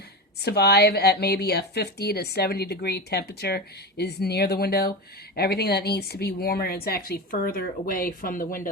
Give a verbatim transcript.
survive at maybe a fifty to seventy degree temperature is near the window. Everything that needs to be warmer is actually further away from the window.